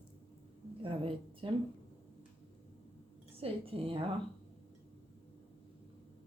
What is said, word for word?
ilave ettim. Zeytinyağı.